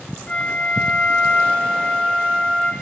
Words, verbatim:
(no speech)